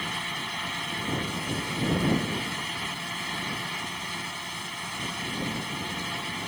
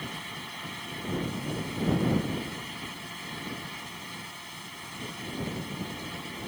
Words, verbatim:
(no speech)